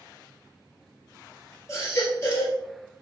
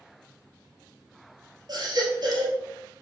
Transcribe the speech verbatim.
(no speech)